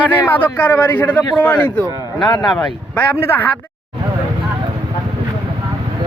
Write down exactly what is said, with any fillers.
মাদক কারবারি সেটা তো প্রমাণিত না না ভাই ভাই আপনি তো হাতে